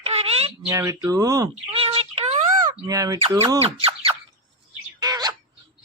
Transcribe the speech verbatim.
Nhà Việt Tú. Nhà Việt Tú.